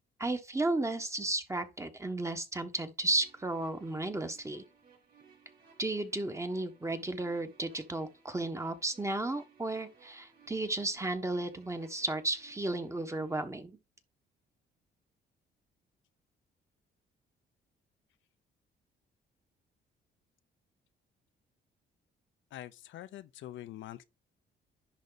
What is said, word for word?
I feel less distracted and less tempted to scroll mindlessly. Do you do any regular digital cleanups now, or do you just handle it when it starts feeling overwhelming? I've started doing month-